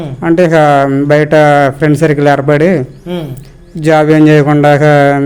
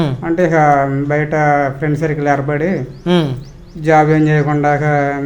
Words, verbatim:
అంటే బయట friend circle ఏర్పడి జాబ్ ఏం చేయకుండా